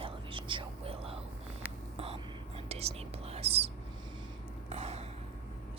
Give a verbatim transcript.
television show Willow um, on Disney Plus. Uh,